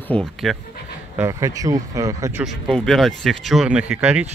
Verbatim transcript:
духовке. Хочу, хочу поубирать всех черных и коричневых.